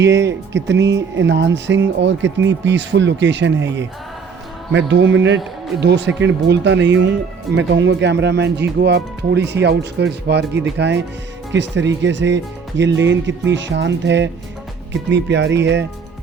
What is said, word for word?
ये कितनी एनहांसिंग और कितनी पीसफुल लोकेशन है ये। मैं दो मिनट दो सेकंड बोलता नहीं हूँ। मैं कहूँगा कैमरामैन जी को आप थोड़ी सी आउटस्कर्ट्स बाहर की दिखाएं, किस तरीके से ये लेन कितनी शांत है, कितनी प्यारी है।